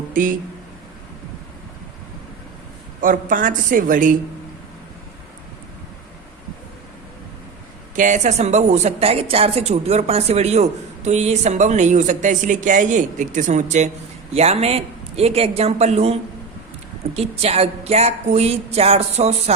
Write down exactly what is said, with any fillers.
T और पांच से बड़ी, क्या ऐसा संभव हो सकता है कि चार से छोटी और पांच से बड़ी हो? तो ये संभव नहीं हो सकता। इसलिए क्या है ये रिक्त समुच्चय। या मैं एक एग्जांपल लूं कि क्या कोई चार सौ